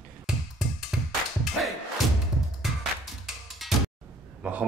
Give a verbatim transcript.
Hey!